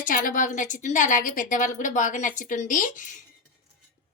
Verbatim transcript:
చాలా బాగా నచ్చుతుంది, అలాగే పెద్దవాళ్ళకి కూడా బాగా నచ్చుతుంది.